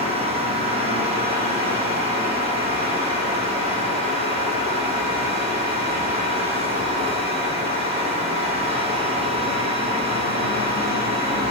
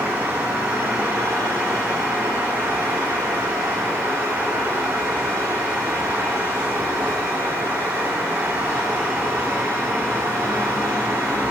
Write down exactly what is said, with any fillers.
(no speech)